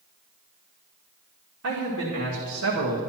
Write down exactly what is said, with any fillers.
I have been asked several